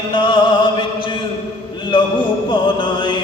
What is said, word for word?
ਨਾ ਵਿੱਚ ਲਹੂ ਪਾਉਣਾ